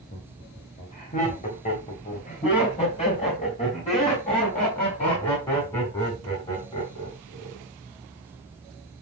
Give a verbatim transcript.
(no speech)